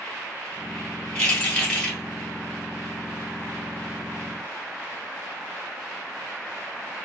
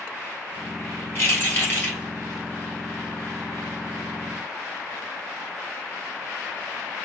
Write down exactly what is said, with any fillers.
(no speech)